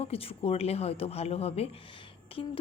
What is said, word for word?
কিছু করলে হয়তো ভালো হবে, কিন্তু